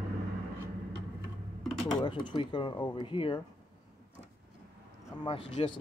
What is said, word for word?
Put a little extra tweak on over here. I might suggest